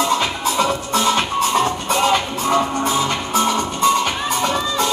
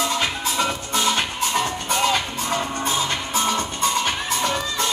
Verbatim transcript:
(no speech)